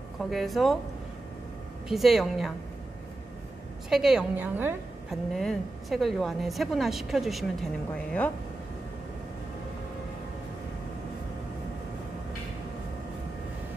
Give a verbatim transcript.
거기에서 빛의 영양, 색의 영향을 받는 색을 요 안에 세분화 시켜주시면 되는 거예요.